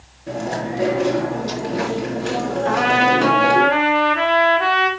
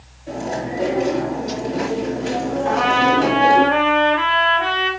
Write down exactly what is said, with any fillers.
(no speech)